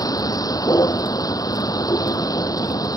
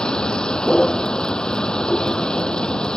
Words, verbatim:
(no speech)